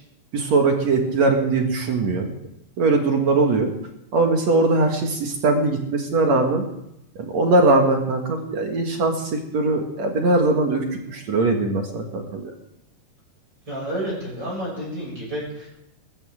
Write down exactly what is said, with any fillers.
bir sonraki etkiler mi diye düşünmüyor. Böyle durumlar oluyor. Ama mesela orada her şey sistemli gitmesine rağmen, yani ona rağmen kankam, yani inşaat sektörü ya beni her zaman ürkütmüştür. Öyle diyeyim ben sana kankam. Ya. Ya öyle tabii ama dediğin gibi